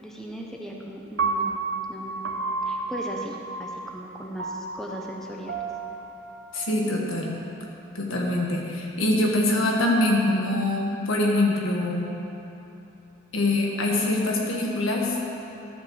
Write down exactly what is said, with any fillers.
de cine sería como, no, no, pues así, así como con más cosas sensoriales. Sí, total, totalmente. Y yo pensaba también como, por ejemplo, eh, hay ciertas películas